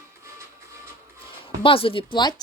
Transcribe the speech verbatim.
Базові плаття